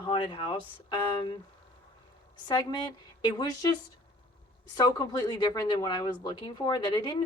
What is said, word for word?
haunted house um, segment, it was just so completely different than what I was looking for that it didn't